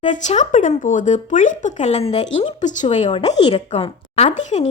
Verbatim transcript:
இதை சாப்பிடும்போது புளிப்பு கலந்த இனிப்பு சுவையோடு இருக்கும். அதிக